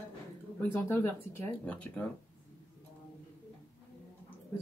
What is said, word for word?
Horizontal ou vertical? Vertical.